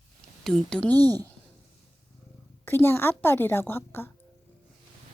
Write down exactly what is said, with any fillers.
뚱뚱이, 그냥 아빠리라고 할까?